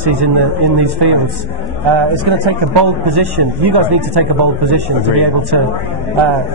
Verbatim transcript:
in the in these fields uh, is going to take a bold position. You guys need to take a bold position Agreed. to be able to uh,